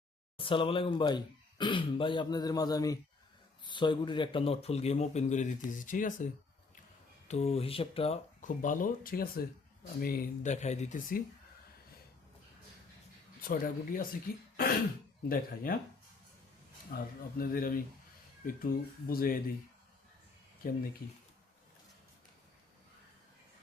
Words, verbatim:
আসসালামু আলাইকুম ভাই ভাই আপনাদের মাঝে আমি ছয় কোটির একটা নটফুল গেম ওপেন করে দিতেছি, ঠিক আছে? তো হিসাবটা খুব ভালো, ঠিক আছে? আমি দেখাই দিতেছি ছয়টা গুটি আছে কি দেখাই, হ্যাঁ? আর আপনাদের আমি একটু বুঝিয়ে দিই কেমনে কি।